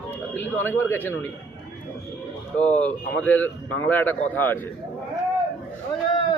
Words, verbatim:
দিল্লি তো অনেকবার গেছেন উনি। তো আমাদের বাংলায় একটা কথা আছে,